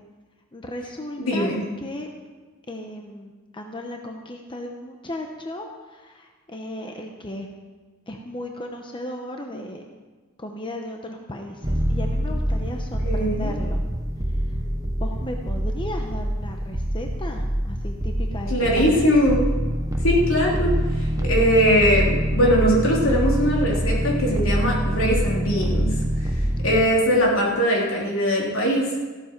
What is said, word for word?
Resulta Dime. que em, ando en la conquista de un muchacho, eh, el que es muy conocedor de comida de otros países y a mí me gustaría Ok. sorprenderlo. ¿Vos me podrías dar una receta así típica de tu país? Clarísimo. Sí, claro. Eh, bueno, nosotros tenemos una receta que se llama rice and beans. Es de la parte del Caribe del país.